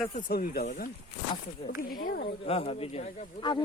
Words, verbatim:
ছবি দাও, আস্তে আস্তে। হ্যাঁ হ্যাঁ ভিডিও।